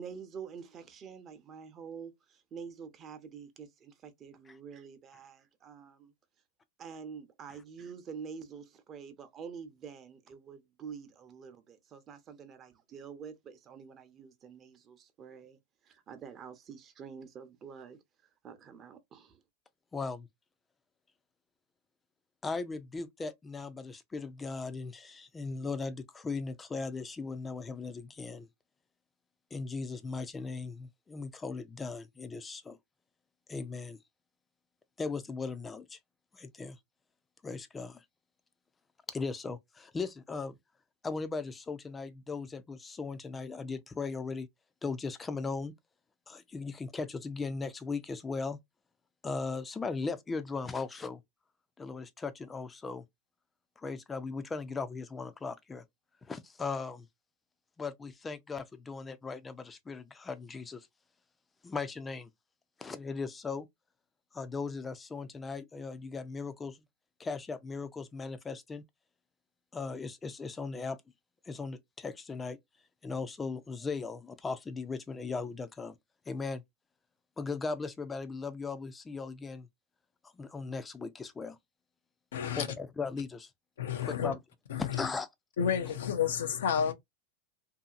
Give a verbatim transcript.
nasal infection. Like my whole nasal cavity gets infected really bad. Um, and I use a nasal spray, but only then it would bleed a little bit. So it's not something that I deal with, but it's only when I use the nasal spray uh, that I'll see streams of blood uh, come out. Well, I rebuke that now by the Spirit of God, and, and Lord, I decree and declare that she will never have it again. In Jesus' mighty name, and we call it done. It is so. Amen. That was the word of knowledge right there. Praise God. It is so. Listen, uh, I want everybody to sow tonight. Those that were sowing tonight, I did pray already. Those just coming on, uh, you, you can catch us again next week as well. Uh, somebody left eardrum also. The Lord is touching also. Praise God. We, we're trying to get off of here at one o'clock here. Um, but we thank God for doing that right now by the Spirit of God in Jesus' mighty name. It is so. Uh, those that are sowing tonight, uh, you got miracles, Cash App Miracles Manifesting. Uh, it's, it's it's on the app. It's on the text tonight. And also Zelle, Apostle D. Richmond at yahoo dot com. Amen. But God bless everybody. We love you all. We'll see you all again on, on next week as well. God lead us. We're ready to close this out.